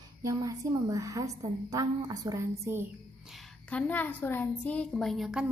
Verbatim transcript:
yang masih membahas tentang asuransi. Karena asuransi kebanyakan